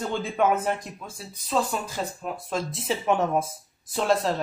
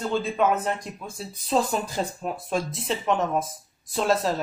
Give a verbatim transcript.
zéro deux parisien qui possède soixante-treize points, soit dix-sept points d'avance sur la Saint-Jacques.